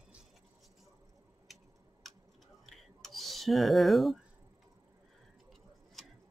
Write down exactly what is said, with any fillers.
So